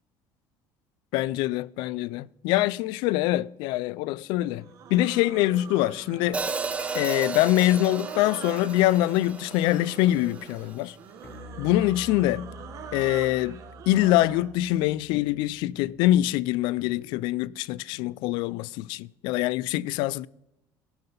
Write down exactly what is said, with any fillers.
Bence de, bence de. Ya şimdi şöyle, evet, yani orası öyle. Bir de şey mevzusu var. Şimdi e, ben mezun olduktan sonra bir yandan da yurt dışına yerleşme gibi bir planım var. Bunun için de e, illa yurt dışı menşeili bir şirkette mi işe girmem gerekiyor benim yurt dışına çıkışımın kolay olması için? Ya da yani yüksek lisansı